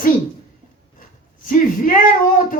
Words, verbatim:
Sim, se vier outro